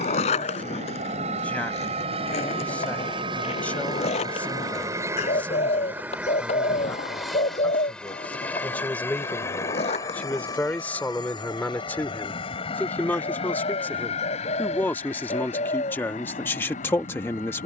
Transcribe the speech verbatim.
Jackie, can you say the children of Simba, Simba and Bibi after, afterwards, when she was leaving him? She was very solemn in her manner to him. I think you might as well speak to him. Who was Missus Montacute Jones that she should talk to him in this way?